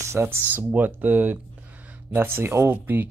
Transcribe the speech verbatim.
That's what the that's the old beak.